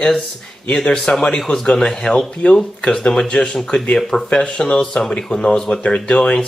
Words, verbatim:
is either somebody who's gonna help you, because the magician could be a professional, somebody who knows what they're doing,